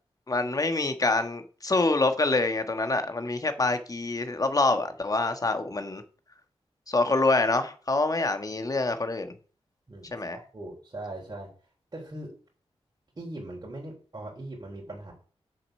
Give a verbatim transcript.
มันไม่มีการสู้รบกันเลยไงตรงนั้นอ่ะมันมีแค่ปากีรอบๆอ่ะแต่ว่าซาอุมันส่วนคนรวยเนาะเขาก็ไม่อยากมีเรื่องกับคนอื่นใช่ไหมโอ้ใช่ใช่แต่คืออียิปต์มันก็ไม่ได้อ๋ออียิปต์มันมีปัญหา